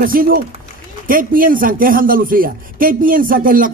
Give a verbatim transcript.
¿Qué piensan que es Andalucía? ¿Qué piensan que es la